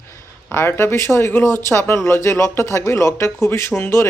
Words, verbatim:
আর একটা বিষয়, এগুলো হচ্ছে আপনার যে লকটা থাকবে, লকটা খুবই সুন্দর